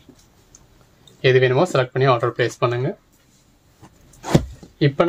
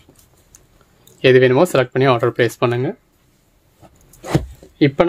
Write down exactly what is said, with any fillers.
எது வேணுமோ செலக்ட் பண்ணி ஆர்டர் பிளேஸ் பண்ணுங்க. இப்போ